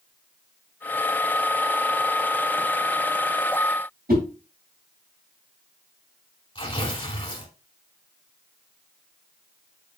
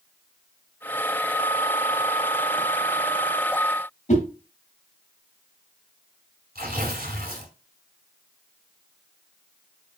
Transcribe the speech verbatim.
(no speech)